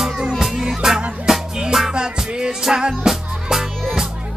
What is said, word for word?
to the weekend, keep a tradition.